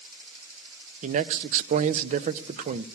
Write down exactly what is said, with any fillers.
He next explains the difference between